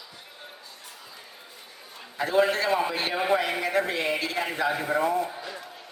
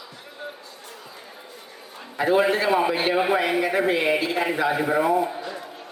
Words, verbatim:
അതുപോലെ തന്നെ വലിയവർക്ക് ഭയങ്കര പേടിയാണ് ശ്വാസിപ്പുറം